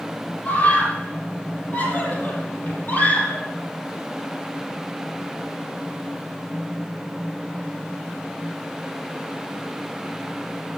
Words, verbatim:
(no speech)